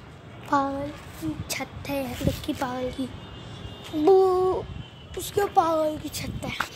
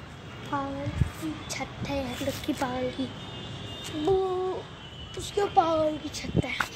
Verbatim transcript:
पागल छत है यहाँ की, पागल की वो उसके पागल की छत है।